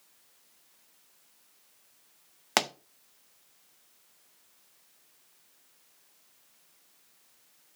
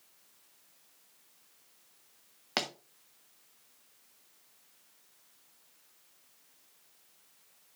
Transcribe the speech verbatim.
(no speech)